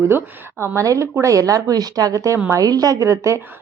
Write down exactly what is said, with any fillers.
ಮನೆಯಲ್ಲೂ ಕೂಡ ಎಲ್ಲರಿಗೂ ಇಷ್ಟ ಆಗುತ್ತೆ, ಮೈಲ್ಡ್ ಆಗಿರುತ್ತೆ.